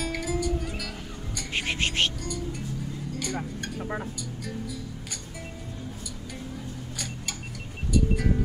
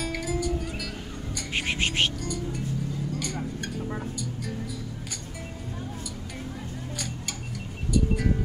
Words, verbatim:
Mira, esta para.